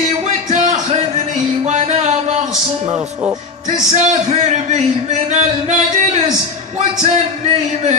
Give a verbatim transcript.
وتاخذني وانا مغصوب تسافر بي من المجلس وتني